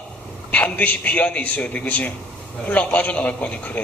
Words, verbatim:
반드시 비 안에 있어야 돼, 그지? 네. 홀랑 빠져나갈 거 아니야, 그래.